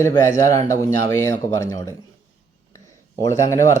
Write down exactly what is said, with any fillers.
ഇതിൽ ബേജാറാണ്ട കുഞ്ഞാവേ എന്നൊക്കെ പറഞ്ഞോട്. ഓൾക്ക് അങ്ങനെ